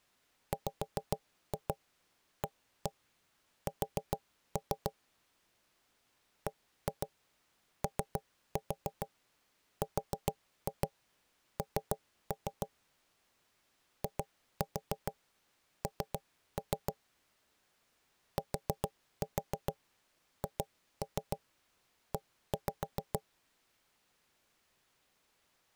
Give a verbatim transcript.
(no speech)